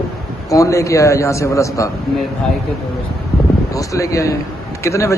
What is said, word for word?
कौन लेके आया यहाँ सिविल अस्पताल? मेरे भाई के दोस्त दोस्त लेके आए हैं। कितने बजे